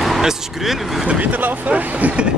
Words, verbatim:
Es ist grün, wir müssen wieder weiterlaufen.